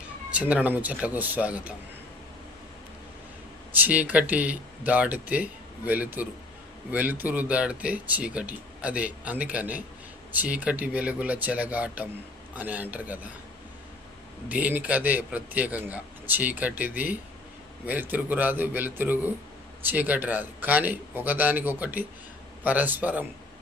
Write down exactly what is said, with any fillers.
చంద్రన ముచ్చట్లకు స్వాగతం. చీకటి దాటితే వెలుతురు, వెలుతురు దాటితే చీకటి. అదే అందుకనే చీకటి వెలుగుల చెలగాటం అని అంటారు కదా. దేనికదే ప్రత్యేకంగా చీకటిది వెలుతురుకు రాదు, వెలుతురుకు చీకటి రాదు. కానీ ఒకదానికొకటి పరస్పరం